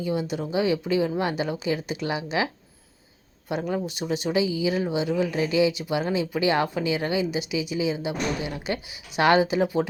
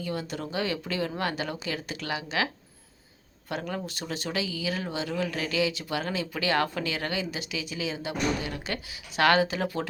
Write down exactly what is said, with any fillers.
இங்கே வந்துடுங்க. எப்படி வேணுமோ அந்தளவுக்கு எடுத்துக்கலாங்க. பாருங்களேன், சுட சுட ஈரல் வறுவல் ரெடி ஆகிடுச்சு பாருங்கள். நான் இப்படி ஆஃப் பண்ணிடுறேங்க. இந்த ஸ்டேஜில் இருந்தால் போதும். எனக்கு சாதத்தில் போட்டு